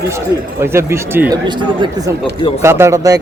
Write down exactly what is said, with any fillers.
বৃষ্টি ওই যে বৃষ্টি বৃষ্টিতে দেখতেছেন তো কি অবস্থা, কাদা টাদা